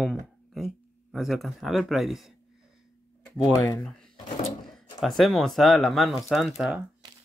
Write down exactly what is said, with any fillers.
humo, ¿okay? No sé si alcanzan a ver, pero ahí dice. Bueno, pasemos a la mano santa.